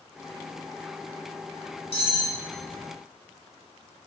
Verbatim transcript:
(no speech)